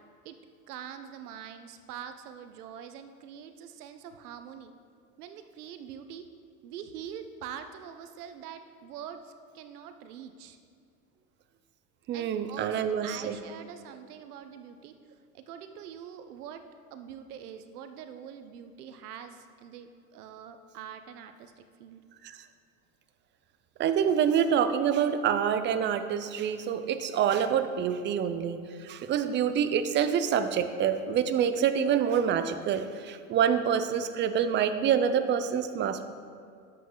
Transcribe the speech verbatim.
It calms the mind, sparks our joys, and creates a sense of harmony. When we create beauty, we heal parts of ourselves that words cannot reach. And Hmm, and I also, must I say, shared a something about the beauty. According to you, what a beauty is, what the role beauty has in the uh, art and artistic field. I think when we're talking about art and artistry, so it's all about beauty only. Because beauty itself is subjective, which makes it even more magical. One person's scribble might be another person's masterpiece